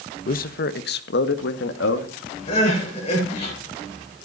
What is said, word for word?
Lucifer exploded with an oath.